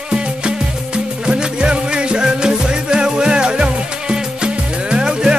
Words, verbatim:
(no speech)